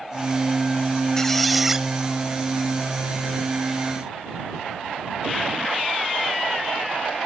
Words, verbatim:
(no speech)